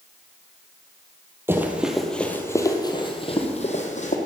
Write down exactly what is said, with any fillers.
(no speech)